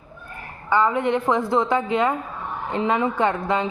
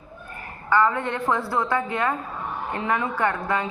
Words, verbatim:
ਆਵਲੇ ਜਿਹੜੇ ਫਸਟ ਦੋ ਧਾਗੇ ਆ ਇਹਨਾਂ ਨੂੰ ਕਰ ਦਾਂਗੇ